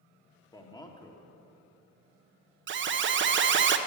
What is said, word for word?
Bamako.